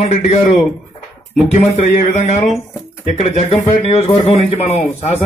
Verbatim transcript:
రెడ్డి గారు ముఖ్యమంత్రి అయ్యే విధంగాను ఇక్కడ జగ్గంపేట నియోజకవర్గం నుంచి మనం శాసన